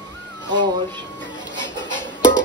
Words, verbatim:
और